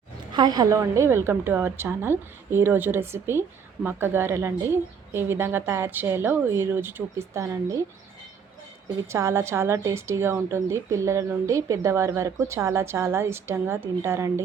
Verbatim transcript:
Hi hello అండి, welcome to our channel. ఈరోజు recipe మక్క గారెలండి. ఏ విధంగా తయారు చేయాలో ఈరోజు చూపిస్తానండి. ఇవి చాలా చాలా టేస్టీగా ఉంటుంది. పిల్లల నుండి పెద్దవారి వరకు చాలా చాలా ఇష్టంగా తింటారండి.